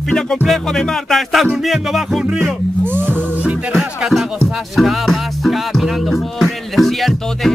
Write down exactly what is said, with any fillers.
Pilla complejo de Marta, estás durmiendo bajo un río. Si te rasca, te hago zasca, vasca, mirando por el desierto de